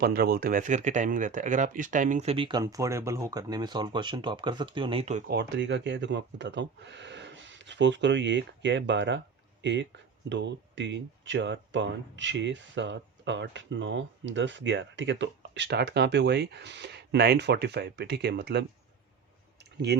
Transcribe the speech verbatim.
पंद्रह बोलते हैं, वैसे करके टाइमिंग रहता है। अगर आप इस टाइमिंग से भी कंफर्टेबल हो करने में सॉल्व क्वेश्चन तो आप कर सकते हो, नहीं तो एक और तरीका क्या है देखो मैं आपको बताता हूँ। सपोज करो ये एक क्या है बारह, एक दो तीन चार पाँच छः सात आठ नौ दस ग्यारह, ठीक है। तो स्टार्ट कहाँ पे हुआ है, नाइन फोर्टी फाइव पे, ठीक है। मतलब ये